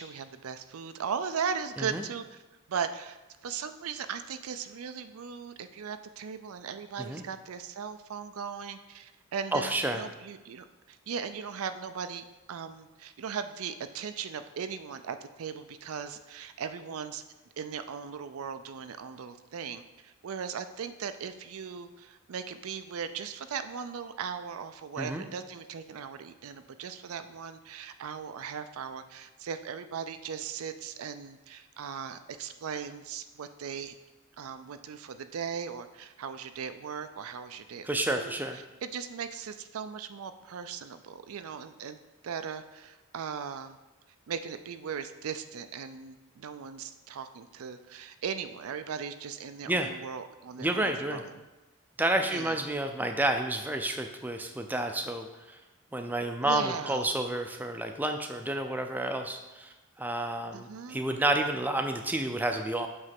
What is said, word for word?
sure we have the best foods. All of that is good Mhm. too, but for some reason, I think it's really rude if you're at the table and everybody's Mhm. got their cell phone going, and Oh, for then you sure. know you you don't yeah, and you don't have nobody um you don't have the attention of anyone at the table because everyone's in their own little world doing their own little thing. Whereas I think that if you make it be where just for that one little hour or for whatever, Mhm. it doesn't even take an hour to eat dinner, but just for that one hour or half hour, say if everybody just sits and uh, explains what they um, went through for the day, or how was your day at work, or how was your day at For sure, for school. sure. It just makes it so much more personable, you know, and, instead of uh, making it be where it's distant and no one's talking to anyone. Everybody's just in their Yeah, own world on their you're own right, you're right. phone. That actually Yeah, reminds me of my dad. He was very strict with with that. So when my mom would call yeah. us over for like lunch or dinner, whatever else, um, he Mm-hmm. would not even allow. I mean, the T V would have to be off.